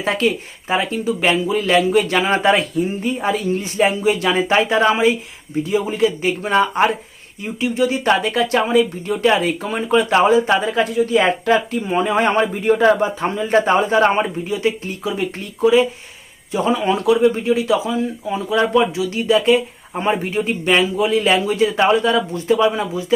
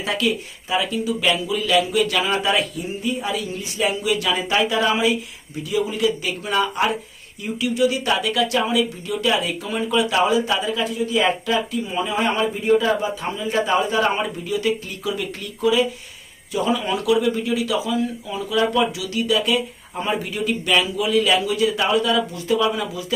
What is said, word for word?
থাকে তারা কিন্তু বেঙ্গলি ল্যাঙ্গুয়েজ জানে না, তারা হিন্দি আর ইংলিশ ল্যাঙ্গুয়েজ জানে, তাই তারা আমার এই ভিডিওগুলিকে দেখবে না। আর ইউটিউব যদি তাদের কাছে আমার এই ভিডিওটা রেকমেন্ড করে তাহলে তাদের কাছে যদি অ্যাট্রাকটিভ মনে হয় আমার ভিডিওটা বা থাম্বনেলটা, তাহলে তারা আমার ভিডিওতে ক্লিক করবে। ক্লিক করে যখন অন করবে ভিডিওটি, তখন অন করার পর যদি দেখে আমার ভিডিওটি বেঙ্গলি ল্যাঙ্গুয়েজে, তাহলে তারা বুঝতে পারবে না। বুঝতে